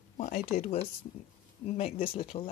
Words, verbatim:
what I did was make this little